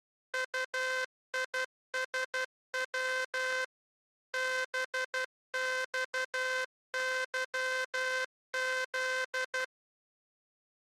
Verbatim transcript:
(no speech)